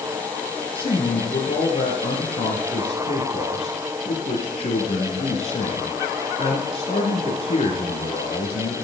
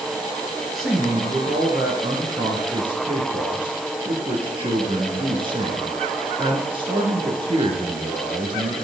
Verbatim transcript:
Sing with all that unconscious pathos with which children do sing, and starting the tears in your eyes and